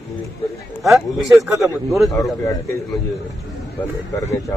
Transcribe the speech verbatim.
विषय खतम होतो. म्हणजे करण्याच्या